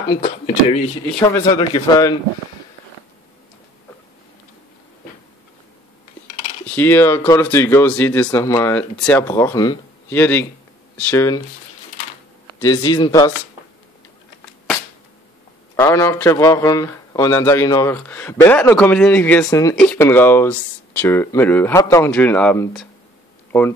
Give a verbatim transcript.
Ich, ich hoffe, es hat euch gefallen. Hier Call of Duty Ghost seht ihr es nochmal zerbrochen. Hier die schön der Season Pass auch noch zerbrochen. Und dann sage ich noch, bewerten und kommentieren nicht vergessen. Ich bin raus. Tschö, mit Ö. Habt auch einen schönen Abend. Und